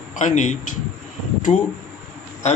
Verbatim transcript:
I need two